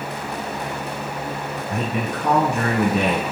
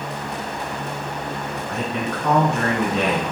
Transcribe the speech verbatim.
It had been calm during the day,